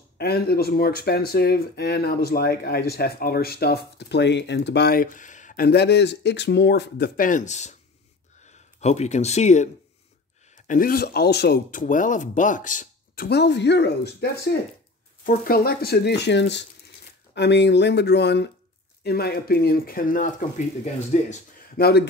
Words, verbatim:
and it was more expensive, and I was like, I just have other stuff to play and to buy, and that is X-Morph Defense. Hope you can see it. And this is also twelve bucks. twelve euros, that's it. For collector's editions, I mean, Limited Run, in my opinion, cannot compete against this. Now, the